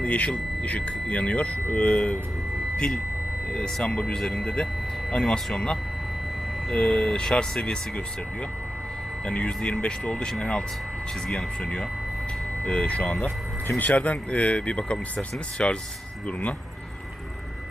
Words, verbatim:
Yeşil ışık yanıyor. Ee, pil e, sembolü üzerinde de animasyonla e, şarj seviyesi gösteriliyor. Yani yüzde yirmi beşte olduğu için en alt çizgi yanıp sönüyor e, şu anda. Şimdi içeriden e, bir bakalım isterseniz şarj durumuna.